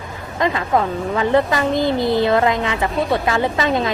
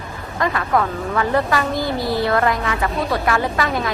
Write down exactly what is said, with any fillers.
ท่านคะก่อนวันเลือกตั้งนี่มีรายงานจากผู้ตรวจการเลือกตั้งยังไง